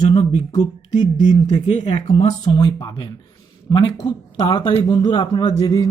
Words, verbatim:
জন্য বিজ্ঞপ্তির দিন থেকে এক মাস সময় পাবেন। মানে খুব তাড়াতাড়ি বন্ধুরা, আপনারা যেদিন